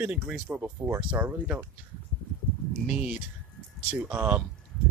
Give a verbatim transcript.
been in Greensboro before, so I really don't need to um,